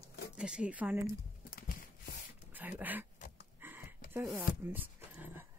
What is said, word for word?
Just keep finding photo, photo albums.